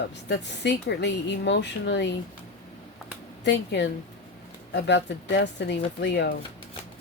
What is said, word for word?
that's secretly, emotionally thinking about the destiny with Leo.